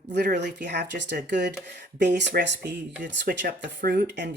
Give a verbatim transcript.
literally, if you have just a good base recipe, you could switch up the fruit and